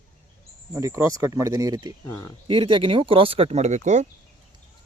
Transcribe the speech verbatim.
ನೋಡಿ cross cut ಮಾಡಿದ್ದೀನಿ ಈ ರೀತಿ. ಈ ರೀತಿಯಾಗಿ ನೀವು ಕ್ರಾಸ್ ಕಟ್ ಮಾಡಬೇಕು.